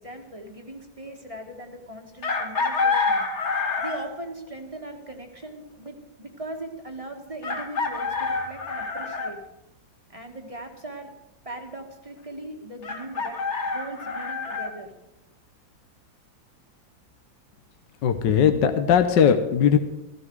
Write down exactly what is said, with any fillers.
example, giving space rather than the constant communication. They often strengthen our connection with, because it allows the individuals to reflect and appreciate. And the gaps are paradoxically the glue that holds meaning together. Okay, tha- that's a beautiful